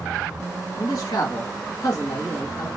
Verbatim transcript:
In this travel, cousin made an eight-cup